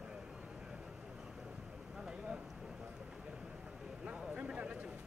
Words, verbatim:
ना